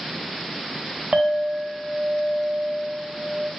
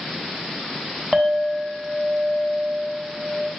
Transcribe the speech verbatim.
(no speech)